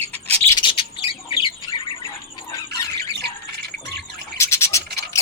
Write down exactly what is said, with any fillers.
(no speech)